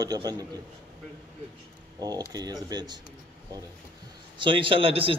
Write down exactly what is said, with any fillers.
Your bandit. Oh, okay, he has a badge. Alright. So inshallah, this is